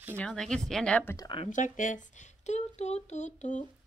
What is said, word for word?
You know, they can stand up, but the arms like this. Do, do, do, do.